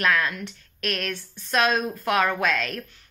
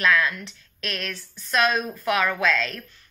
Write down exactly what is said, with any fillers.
land is so far away